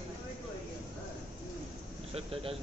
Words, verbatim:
Set that, guys.